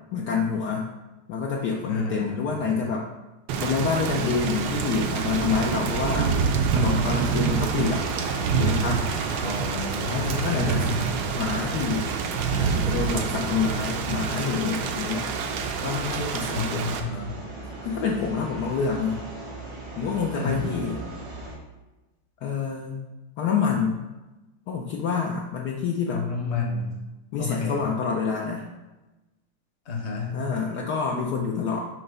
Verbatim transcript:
มากันหัวเราก็จะเปรียบคนเต็มหรือว่าไหนจะแบบคนในบ้านด้วยกันเองที่มาทำร้ายเขาเพราะว่าถนนตอนคืนเขาปิดนะครับก็ไหนจะหมาที่โดนหลอกทำร้ายหมาที่ก็ถ้าเป็นผมนะผมต้องเลือกผมก็คงจะไปที่เอ่อปั๊มน้ำมันเพราะผมคิดว่ามันเป็นที่ที่แบบน้ำมันมีแสงสว่างตลอดเวลาเนี่ยอ่าฮะอ่าแล้วก็มีคนอยู่ตลอด